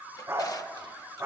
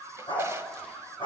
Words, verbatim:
(no speech)